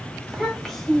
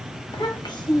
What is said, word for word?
Taxi.